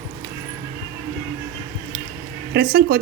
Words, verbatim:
ரசம் கொதி